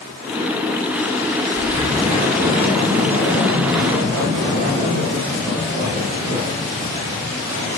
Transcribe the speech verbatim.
(no speech)